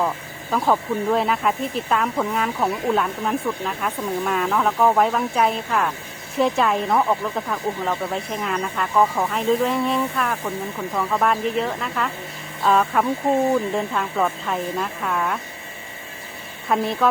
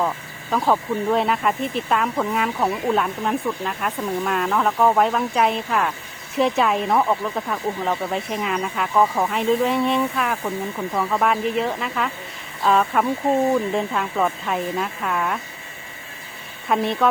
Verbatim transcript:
ต้องขอบคุณด้วยนะคะที่ติดตามผลงานของอู่หลานกำนันสุดนะคะเสมอมาเนาะแล้วก็ไว้วางใจค่ะเชื่อใจเนาะออกรถกระพาอู่ของเราไปไว้ใช้งานนะคะก็ขอให้รวยๆแห้งๆค่ะขนเงินขนทองเข้าบ้านเยอะๆนะคะค้ำคูณเดินทางปลอดภัยนะคะคันนี้ก็